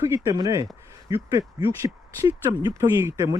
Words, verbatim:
크기 때문에 육백육십칠 점 육 평이기 때문에